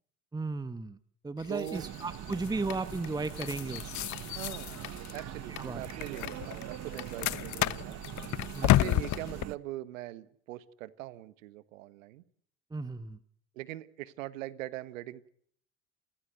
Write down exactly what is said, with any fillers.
हुँ, तो मतलब इस तो आप कुछ भी हो आप एन्जॉय करेंगे उसको। हाँ, एब्सोल्यूटली मैं वाह! अपने लिए करता हूँ, मैं खुद एन्जॉय करने के लिए करता हूँ। अपने अच्छा। लिए क्या मतलब मैं पोस्ट करता हूँ उन चीज़ों को ऑनलाइन, हुँ, हुँ, हुँ। लेकिन it's not like that I am getting